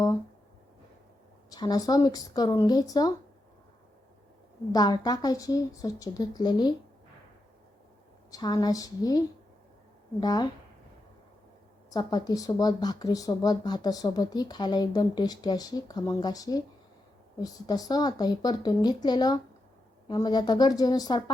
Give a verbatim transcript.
छान असं मिक्स करून घ्यायचं. डाळ टाकायची स्वच्छ धुतलेली, छान अशी ही डाळ चपातीसोबत, भाकरीसोबत, भातासोबतही खायला एकदम टेस्टी अशी खमंग अशी व्यवस्थित असं आता हे परतून घेतलेलं. यामध्ये आता गरजेनुसार